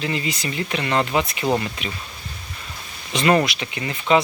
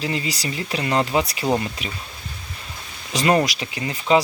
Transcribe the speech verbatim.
один і вісім літри на двадцять кілометрів. Знову ж таки, не вказано.